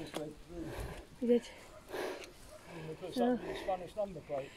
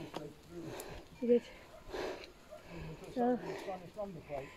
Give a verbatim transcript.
You did? No. Spanish number plate.